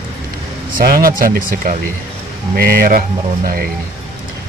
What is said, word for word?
Sangat cantik sekali, merah merona kayak ini.